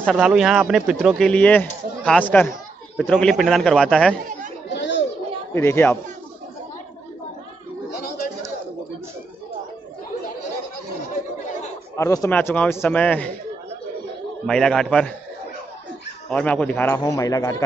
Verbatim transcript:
श्रद्धालु यहाँ अपने पितरों के लिए, खासकर पितरों के लिए पिंडदान करवाता है। ये देखिए आप, और दोस्तों मैं आ चुका हूँ इस समय महिला घाट पर और मैं आपको दिखा रहा हूँ महिला घाट का